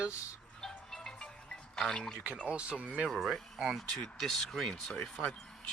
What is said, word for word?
and you can also mirror it onto this screen. So if I